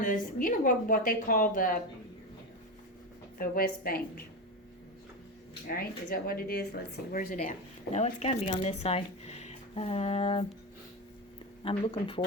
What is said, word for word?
This, you know what, what they call the the West Bank. All right, is that what it is? Let's see, where's it at? No, it's got to be on this side. Uh, I'm looking for